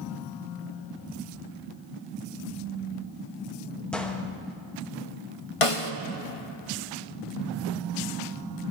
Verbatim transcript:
(no speech)